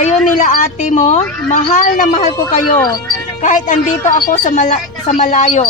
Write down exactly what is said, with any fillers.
Ayun nila ate mo, mahal na mahal ko kayo. Kahit andito ako sa, mala sa malayo.